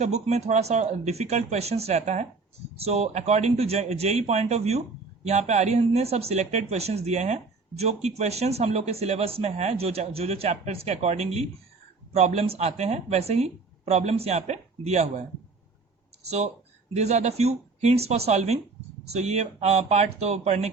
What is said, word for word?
Book में थोड़ा सा डिफिकल्ट क्वेश्चंस रहता है. So according to JEE point of view यहाँ पे आर्यहंत ने सब सिलेक्टेड क्वेश्चंस दिए हैं जो कि क्वेश्चंस हम लोग के सिलेबस में है, जो जो जो चैप्टर्स के अकॉर्डिंगली प्रॉब्लम्स आते हैं वैसे ही प्रॉब्लम्स यहाँ पे दिया हुआ है. So this are the few hints for solving. सो ये पार्ट तो पढ़ने